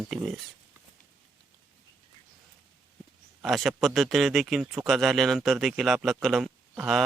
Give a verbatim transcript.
वेळेस अशा पद्धतीने देखील चुका झाल्यानंतर देखील आपला कलम हा